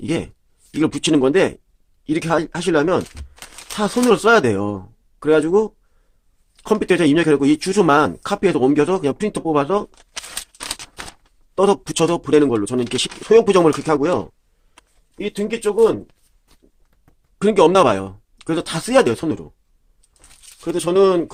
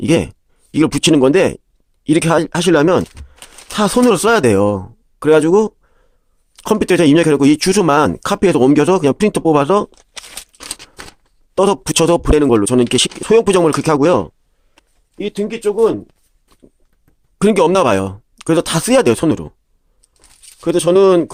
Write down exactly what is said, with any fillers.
이게 이걸 붙이는 건데 이렇게 하, 하시려면 다 손으로 써야 돼요. 그래가지고 컴퓨터에서 입력해놓고 이 주소만 카피해서 옮겨서 그냥 프린터 뽑아서 떠서 붙여서 보내는 걸로 저는 이렇게 소형 포장물을 그렇게 하고요. 이 등기 쪽은 그런 게 없나 봐요. 그래서 다 써야 돼요, 손으로. 그래서 저는